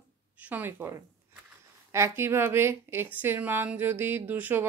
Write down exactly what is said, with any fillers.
সমীকরণ। একইভাবে এক্স এর মান যদি দুশো